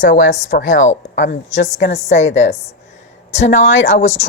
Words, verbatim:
S O S for help. I'm just going to say this. Tonight, I was